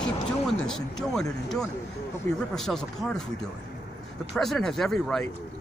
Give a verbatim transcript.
Keep doing this and doing it and doing it, but we rip ourselves apart if we do it. The president has every right